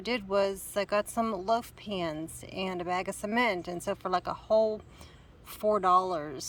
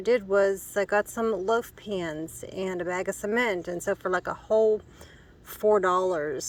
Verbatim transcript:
did was I got some loaf pans and a bag of cement, and so for like a whole four dollars